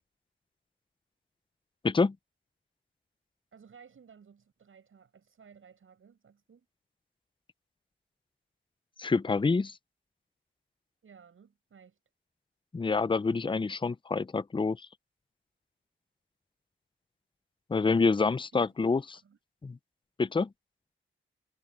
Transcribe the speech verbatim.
Bitte? Also reichen dann so drei Tage, also zwei, drei Tage, sagst du? Für Paris? Ja, ne? Reicht. Ja, da würde ich eigentlich schon Freitag los. Weil wenn wir Samstag los, bitte?